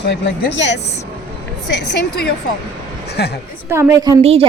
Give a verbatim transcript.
Swipe like this? Yes. S- same to your phone. তো আমরা এখান দিয়ে